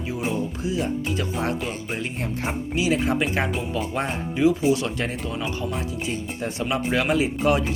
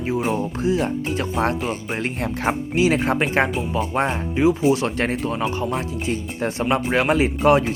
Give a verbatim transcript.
ยูโรเพื่อที่จะคว้าตัวเบอร์ลิงแฮมครับนี่นะครับเป็นการบ่งบอกว่าลิเวอร์พูลสนใจในตัวน้องเขามากจริงๆแต่สำหรับเรอัลมาดริดก็อยู่